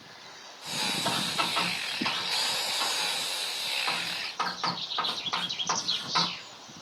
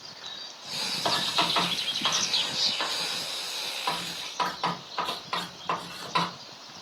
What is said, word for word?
(no speech)